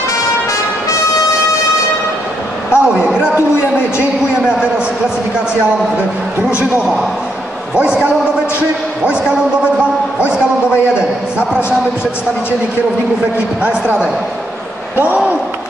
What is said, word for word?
Panowie, gratulujemy, dziękujemy, a teraz klasyfikacja drużynowa. Wojska Lądowe trzy, Wojska Lądowe dwa, Wojska Lądowe jeden. Zapraszamy przedstawicieli kierowników ekip na estradę. No.